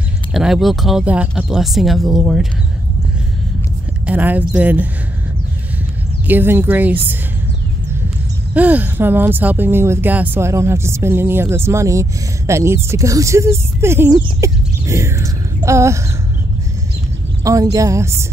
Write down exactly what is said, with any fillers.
And I will call that a blessing of the Lord. And I've been given grace. My mom's helping me with gas so I don't have to spend any of this money that needs to go to this thing uh, on gas.